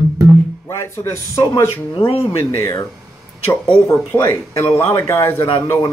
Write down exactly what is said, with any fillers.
right? So there's so much room in there to overplay. And a lot of guys that I know in